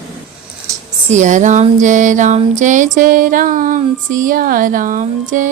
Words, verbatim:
Siya Ram Jai Ram Jai Jai Ram, Siya Ram Jai